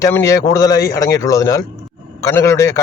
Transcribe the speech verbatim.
vitamin A കൂടുതലായി അടങ്ങിയിട്ടുള്ളതിനാൽ കണ്ണുകളുടെ